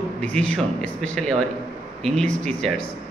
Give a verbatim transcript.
decision, especially our English teachers,